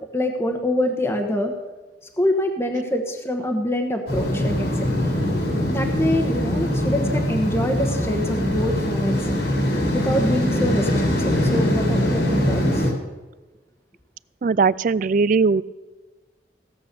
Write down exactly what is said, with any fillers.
like one over the other, school might benefits from a blend approach, I can say. That way, you know, students can enjoy the strengths of both formats without being so restricted. So what are your thoughts? Oh, that's a really